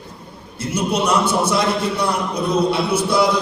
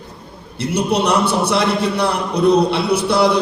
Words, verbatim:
ഇന്നിപ്പോ നാം സംസാരിക്കുന്ന ഒരു അൽ ഉസ്താദ്